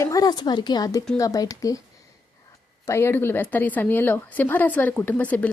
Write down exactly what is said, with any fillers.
సింహరాశి వారికి ఆర్థికంగా బయటికి పై అడుగులు వేస్తారు. ఈ సమయంలో సింహరాశి వారి కుటుంబ సభ్యులు